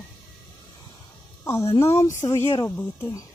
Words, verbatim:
Але нам своє робити.